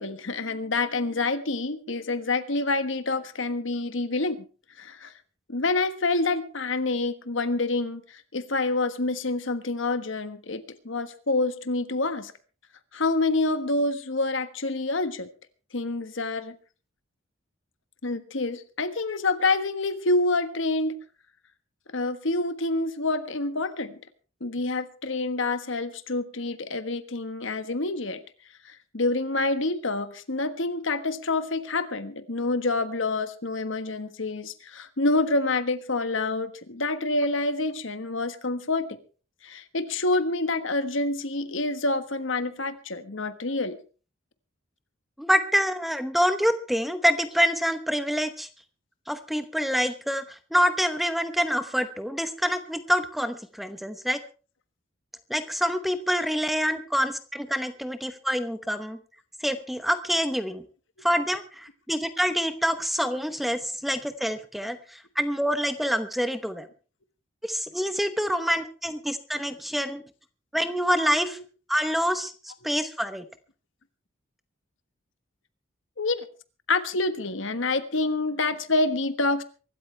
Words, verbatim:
Well, and that anxiety is exactly why detox can be revealing. When I felt that panic, wondering if I was missing something urgent, it was forced me to ask how many of those were actually urgent. Things are this. I think surprisingly few were trained. Uh, few things what important. We have trained ourselves to treat everything as immediate. During my detox, nothing catastrophic happened. No job loss, no emergencies, no dramatic fallout. That realization was comforting. It showed me that urgency is often manufactured, not real. But uh, don't you think that depends on privilege of people? Like, uh, not everyone can afford to disconnect without consequences. Like, like some people rely on constant connectivity for income, safety, or caregiving. For them, digital detox sounds less like a self care and more like a luxury to them. It's easy to romanticize disconnection when your life allows space for it. Yes, absolutely. And I think that's where detox